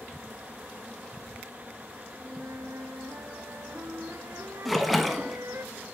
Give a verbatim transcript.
(no speech)